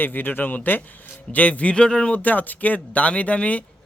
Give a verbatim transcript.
এই ভিডিওটার মধ্যে যে ভিডিওটার মধ্যে আজকে দামি দামি